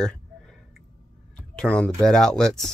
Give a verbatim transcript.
Turn on the bed outlets.